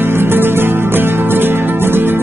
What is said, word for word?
(no speech)